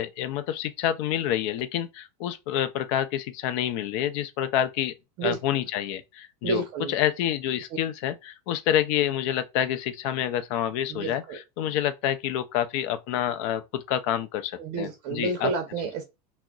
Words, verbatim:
ए, मतलब शिक्षा तो मिल रही है, लेकिन उस प प्रकार की शिक्षा नहीं मिल रही है, जिस प्रकार की अ, बिल्कुल। होनी चाहिए। जो कुछ बिल्कुल। ऐसी जो जी। स्किल्स हैं, उस तरह की मुझे लगता है कि शिक्षा में अगर समावेश हो जाए, बिल्कुल। तो मुझे लगता है कि लोग काफ़ी अपना अ, खुद का काम कर सकते हैं। बिल्कुल, जी, आप बिल्कुल क्या आपने सोचते इस